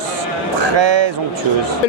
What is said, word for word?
très onctueuse.